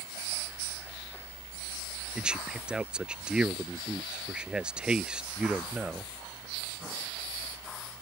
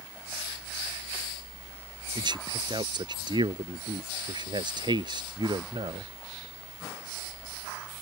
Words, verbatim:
And she picked out such deer little boots where she has taste you don't know.